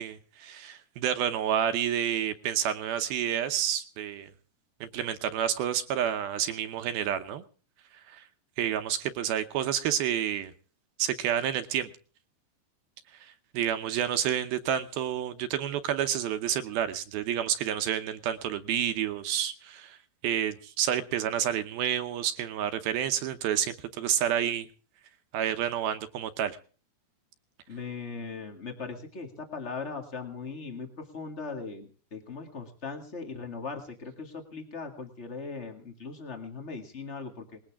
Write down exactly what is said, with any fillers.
de renovar y de pensar nuevas ideas, de implementar nuevas cosas para así mismo generar, ¿no? Que digamos que pues hay cosas que se, se quedan en el tiempo. Digamos, ya no se vende tanto. Yo tengo un local de accesorios de celulares, entonces digamos que ya no se venden tanto los vidrios, eh, sa- empiezan a salir nuevos, que nuevas referencias, entonces siempre toca estar ahí, ahí renovando como tal. Me, me parece que esta palabra, o sea, muy, muy profunda de, de cómo es constancia y renovarse, creo que eso aplica a cualquier, eh, incluso en la misma medicina o algo, porque